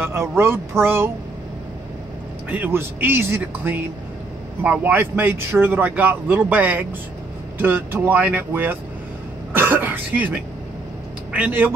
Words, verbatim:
a Road Pro. It was easy to clean. My wife made sure that I got little bags to, to line it with. Excuse me. And it